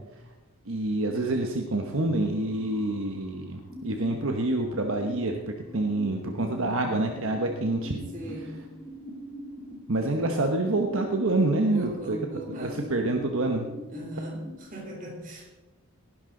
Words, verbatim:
E às vezes eles se confundem e, e vêm para o Rio, para a Bahia, porque tem, por conta da água, né? A água é quente. Sim. Mas é engraçado ele voltar todo ano, né? Tá se perdendo todo ano. Uhum.